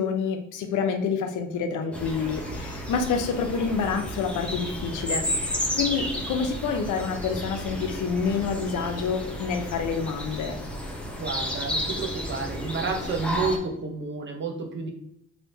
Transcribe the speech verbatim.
Sicuramente li fa sentire tranquilli, ma spesso è proprio l'imbarazzo la parte difficile. Quindi come si può aiutare una persona a sentirsi meno a disagio nel fare le domande? Guarda, non ti preoccupare, l'imbarazzo è molto comune, molto più di